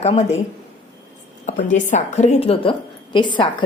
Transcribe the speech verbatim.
मध्ये आपण जे साखर घेतलं होतं ते साखर